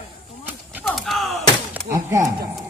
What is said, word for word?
Angka